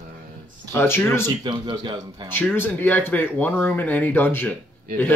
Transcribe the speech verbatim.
Uh, uh, choose. Keep those guys in town. Choose and deactivate one room in any dungeon. It